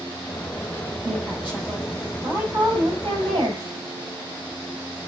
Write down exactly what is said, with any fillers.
They got chuckling. Why all look down there?